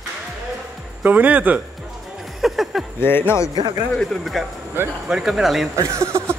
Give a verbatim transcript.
Ficou bonito? Não, grava, grava eu entrando do carro. Agora em câmera lenta.